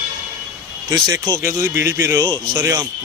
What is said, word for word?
ਤੁਸੀਂ ਸਿੱਖ ਹੋ ਕੇ ਤੁਸੀਂ ਬੀੜੀ ਪੀ ਰਹੇ ਹੋ ਸਰੇਆਮ।